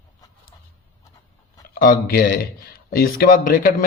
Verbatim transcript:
आ गया है। इसके बाद ब्रैकेट में